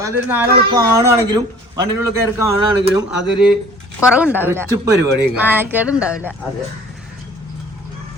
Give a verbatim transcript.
അതൊരു നാലാൾ കാണുകയാണെങ്കിലും വണ്ടിയുടെ കയറി കാണുകയാണെങ്കിലും അതൊരു കുറവുണ്ടാവില്ല, പരിപാടി അതെ.